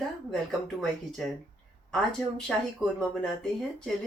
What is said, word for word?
Welcome to my kitchen. आज हम शाही कोरमा बनाते हैं। चलिए